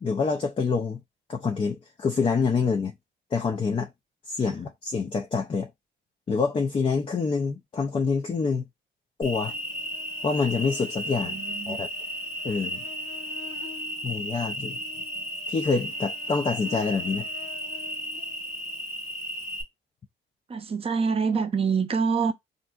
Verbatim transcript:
หรือว่าเราจะไปลงกับคอนเทนต์คือฟรีแลนซ์ยังได้เงินไงแต่คอนเทนต์อะเสี่ยงแบบเสี่ยงจัดๆเลยหรือว่าเป็นฟรีแลนซ์ครึ่งนึงทำคอนเทนต์ครึ่งนึงกลัวว่ามันจะไม่สุดสักอย่างแบบเออไม่ยากอยู่พี่เคยแบบต้องตัดสินใจอะไรแบบนี้ไหมตัดสินใจอะไรแบบนี้ก็